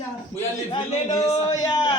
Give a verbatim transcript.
We are living. Hallelujah.